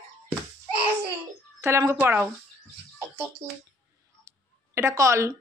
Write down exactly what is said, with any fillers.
তাহলে আমাকে পড়াও। এটা কি? এটা কল।